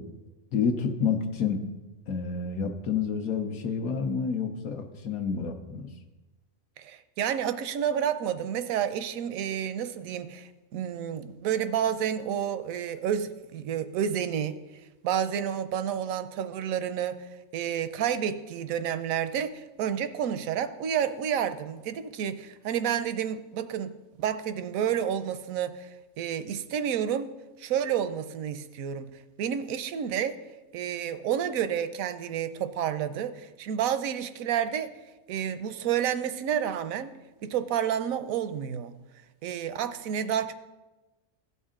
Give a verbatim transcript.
Dili tutmak için e, yaptığınız özel bir şey var mı yoksa akışına mı bıraktınız? Yani akışına bırakmadım. Mesela eşim e, nasıl diyeyim hmm, böyle bazen o e, öz, e, özeni, bazen o bana olan tavırlarını e, kaybettiği dönemlerde önce konuşarak uyar, uyardım. Dedim ki hani ben dedim bakın bak dedim böyle olmasını e, istemiyorum, şöyle olmasını istiyorum. Benim eşim de e, ona göre kendini toparladı. Şimdi bazı ilişkilerde e, bu söylenmesine rağmen bir toparlanma olmuyor. E, aksine daha çok